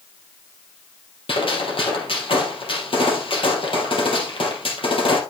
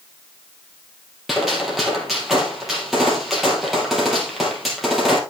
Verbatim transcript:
(no speech)